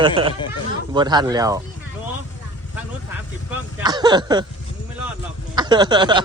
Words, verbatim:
บ่ทันแล้วทางโน้นสามสิบกล้องจ้ะมึงไม่รอดหรอก